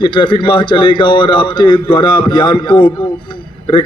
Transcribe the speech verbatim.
कि ट्रैफिक माह चलेगा और आपके द्वारा अभियान को